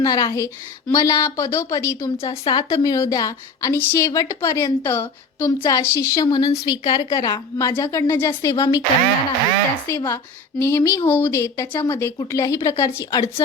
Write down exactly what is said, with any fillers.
आहे. मला पदोपदी तुमचा साथ मिळू द्या आणि शेवटपर्यंत तुमचा शिष्य म्हणून स्वीकार करा. माझ्याकडनं ज्या सेवा मी करणार आहे त्या सेवा नेहमी होऊ दे, त्याच्यामध्ये कुठल्याही प्रकारची अडचण